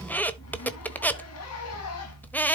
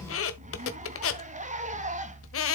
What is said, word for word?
(no speech)